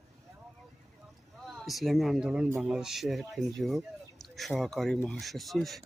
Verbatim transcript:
ইসলামী আন্দোলন বাংলাদেশের কেন্দ্রীয় সহকারী মহাসচিব